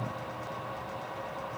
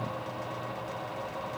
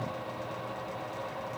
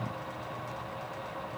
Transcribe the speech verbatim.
(no speech)